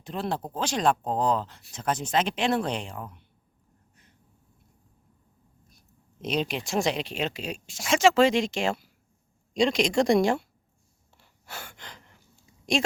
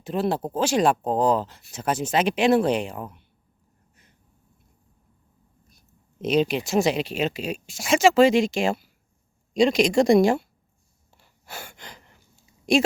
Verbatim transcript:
드론 낳고 꽃을 낳고 저까지 싸게 빼는 거예요. 이렇게 청사 이렇게 이렇게 살짝 보여드릴게요. 이렇게 있거든요.